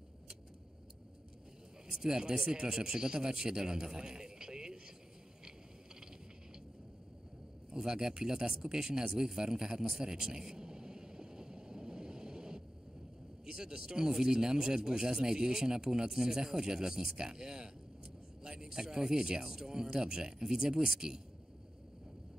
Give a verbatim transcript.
Stewardesy, proszę przygotować się do lądowania. Uwaga, pilota skupia się na złych warunkach atmosferycznych. Mówili nam, że burza znajduje się na północnym zachodzie od lotniska. Tak powiedział. Dobrze, widzę błyski.